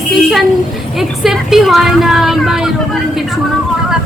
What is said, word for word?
Patient একসেপ্টই হয় না বা এরকম কিছু।